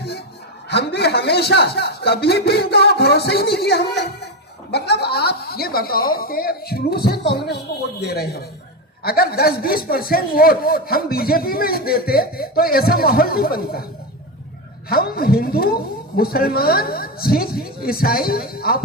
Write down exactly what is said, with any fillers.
हम भी हमेशा कभी भी इनका भरोसा ही नहीं किया हमने। मतलब आप ये बताओ कि शुरू से कांग्रेस को वोट दे रहे हैं, अगर दस बीस परसेंट वोट हम बीजेपी में देते तो ऐसा माहौल नहीं बनता। हम हिंदू, मुसलमान, सिख, ईसाई आप